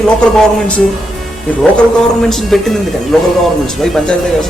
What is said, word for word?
Local governments మీరు local గవర్నమెంట్స్ని పెట్టింది ఎందుకండి? లోకల్ గవర్నమెంట్స్ పోయి పంచాయతీ